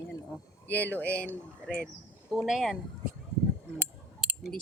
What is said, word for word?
Yan, oh. Yellow and red. Tuna yan. Hmm. Hindi